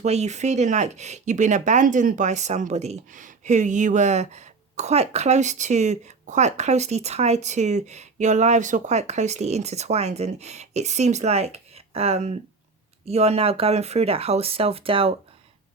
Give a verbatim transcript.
where you're feeling like you've been abandoned by somebody who you were quite close to, quite closely tied to, your lives were quite closely intertwined. And it seems like um, you're now going through that whole self-doubt